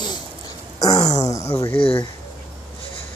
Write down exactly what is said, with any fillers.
over here